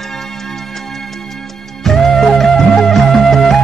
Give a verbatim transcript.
(no speech)